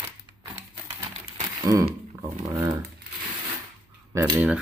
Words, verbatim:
อืมออกมาแบบนี้นะครับ